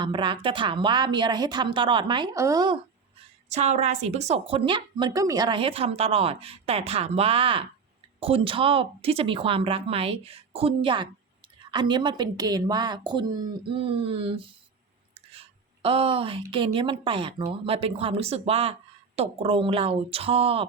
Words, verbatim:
ความรักจะถามว่ามีอะไรให้ทำตลอดไหมเออชาวราศีพฤษภคนเนี้ยมันก็มีอะไรให้ทำตลอดแต่ถามว่าคุณชอบที่จะมีความรักไหมคุณอยากอันนี้มันเป็นเกณฑ์ว่าคุณอืมเออเกณฑ์นี้มันแปลกเนอะมันเป็นความรู้สึกว่าตกลงเราชอบ